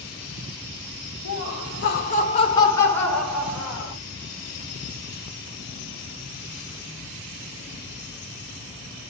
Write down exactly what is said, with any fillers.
(no speech)